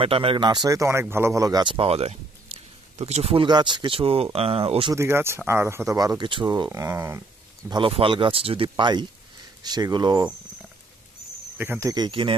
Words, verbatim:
মেটামের নার্সারিতে অনেক ভালো ভালো গাছ পাওয়া যায়। তো কিছু ফুল গাছ, কিছু ঔষধি গাছ আর হয়তো আরও কিছু ভালো ফল গাছ যদি পাই সেগুলো এখান থেকেই কিনে